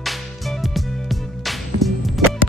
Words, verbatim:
(no speech)